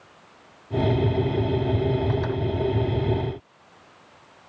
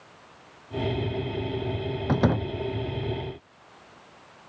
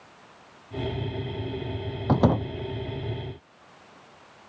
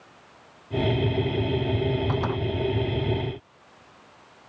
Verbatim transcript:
(no speech)